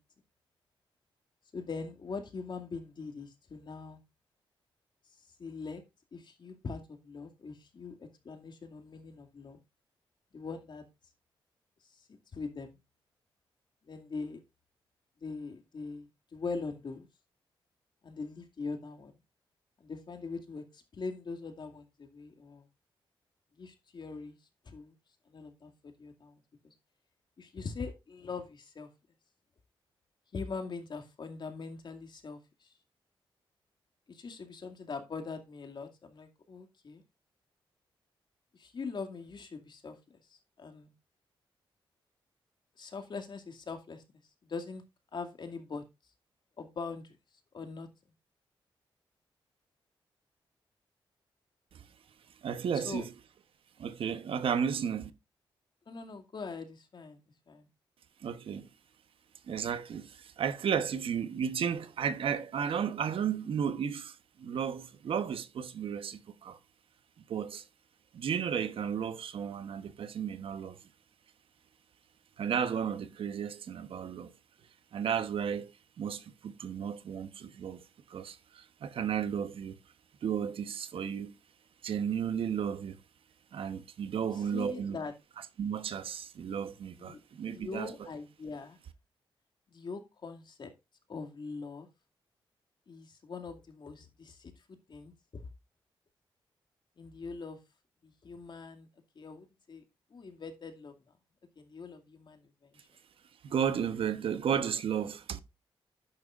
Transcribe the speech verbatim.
So then what human being did is to now select a few parts of love, a few explanation or meaning of love, the one that sits with them. Then they they they dwell on those and they leave the other one. And they find a way to explain those other ones away or give theories, proofs, and all of that for the other ones. Because if you say love is selfless, human beings are fundamentally selfish. It used to be something that bothered me a lot. I'm like, oh, okay, if you love me, you should be selfless. And selflessness is selflessness. It doesn't have any buts or boundaries or nothing. I feel as if So, okay, okay, I'm listening. no, no, no, go ahead. It's fine. It's fine. Okay, exactly. I feel as if you you think I I, I don't I don't know if love love is supposed to be reciprocal, but do you know that you can love someone and the person may not love you? And that's one of the craziest thing about love. And that's why most people do not want to love because how can I love you, do all this for you, genuinely love you, and you don't even love See me that as much as you love me back? the Maybe that's whole what. idea, the whole concept of love is one of the most deceitful things in the whole of the human. Okay, I would say who invented love now? Okay, in the whole of human invention. God invented. God is love.